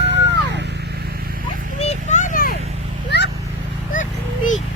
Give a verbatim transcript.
Look! Look at me!